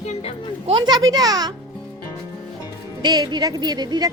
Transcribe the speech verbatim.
কোন চাবিটা? দে দিদাকে দিয়ে দে দিদা